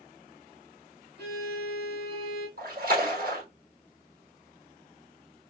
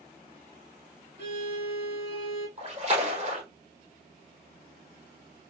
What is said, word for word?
(no speech)